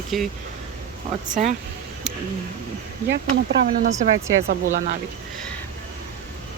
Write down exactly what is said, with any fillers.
Оце, як воно правильно називається, я забула навіть.